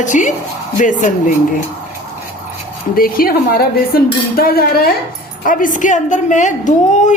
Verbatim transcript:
बेसन लेंगे। देखिए हमारा बेसन भुनता जा रहा है। अब इसके अंदर मैं दो